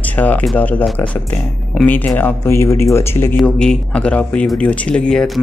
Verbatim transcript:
अच्छा किरदार अदा कर सकते हैं। उम्मीद है आपको ये वीडियो अच्छी लगी होगी। अगर आपको ये वीडियो अच्छी लगी है तो